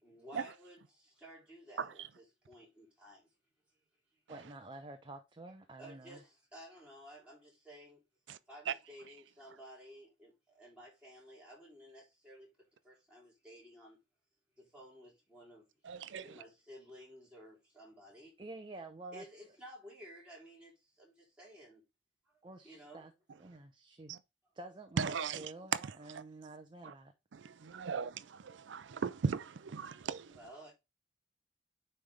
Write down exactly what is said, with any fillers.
Why would Star do that at this point in time? What, not let her talk to her? I don't I know. Just, I don't know. I, I'm just saying, if I was dating somebody and my family, I wouldn't necessarily put the person I was dating on the phone with one of okay. my siblings or somebody. Yeah, yeah. Well, it, it's not weird. I mean, it's. I'm just saying. Well, you know, that's, yeah, she doesn't want to, and not as mad about it. Yeah. Well.